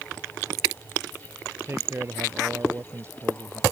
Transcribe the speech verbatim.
Take care to have all our weapons pulled.